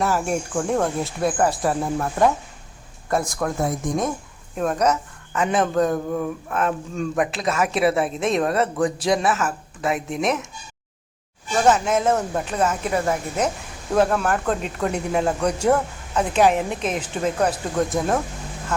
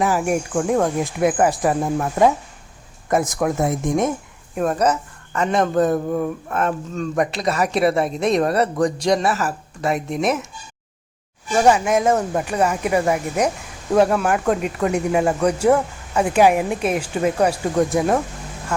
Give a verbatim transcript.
ಹಾಗೆ ಇಟ್ಕೊಂಡು ಇವಾಗ ಎಷ್ಟು ಬೇಕೋ ಅಷ್ಟು ಅನ್ನನ ಮಾತ್ರ ಕಲಿಸ್ಕೊಳ್ತಾ ಇದ್ದೀನಿ. ಇವಾಗ ಅನ್ನ ಬಟ್ಲಿಗೆ ಹಾಕಿರೋದಾಗಿದೆ. ಇವಾಗ ಗೊಜ್ಜನ್ನು ಹಾಕ್ತಾ ಇದ್ದೀನಿ. ಇವಾಗ ಅನ್ನ ಎಲ್ಲ ಒಂದು ಬಟ್ಲಿಗೆ ಹಾಕಿರೋದಾಗಿದೆ. ಇವಾಗ ಮಾಡ್ಕೊಂಡು ಇಟ್ಕೊಂಡಿದ್ದೀನಲ್ಲ ಗೊಜ್ಜು, ಅದಕ್ಕೆ ಆ ಅನ್ನಕ್ಕೆ ಎಷ್ಟು ಬೇಕೋ ಅಷ್ಟು ಗೊಜ್ಜನ್ನು